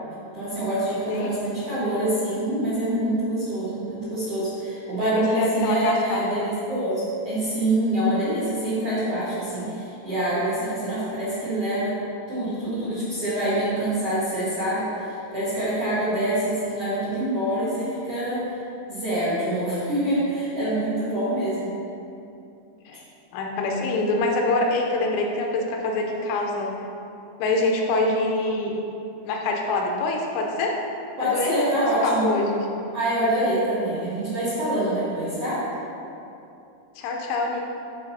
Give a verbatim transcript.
Então, assim, eu gosto de ter bastante calor, assim, mas é muito gostoso, muito gostoso. O barulho, Traz assim, aquela é é abafada. delicioso. É sim, é uma delícia, você entrar debaixo, assim, e a água descendo assim, nossa, parece que leva tudo, tudo, tudo. Tipo, você vai meio cansado, estressado, parece que a hora que a água desce, assim, leva tudo embora e você fica zero de novo. É muito bom mesmo. Ai, parece lindo. Mas agora, eita, eu lembrei que tem uma coisa pra fazer aqui em casa. Mas a gente pode marcar de falar depois? Pode ser? Pode Adorei ser, o tá nosso papo ótimo. hoje. Ah, eu adorei também. A gente vai se falando depois, tá? Tchau, tchau.